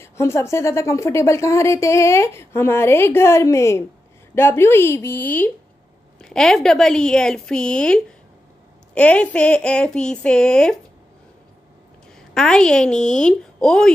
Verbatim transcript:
हम सबसे ज्यादा कंफर्टेबल कहाँ रहते हैं? हमारे घर में। W E V F double E L feel, F A F E safe, I N in, O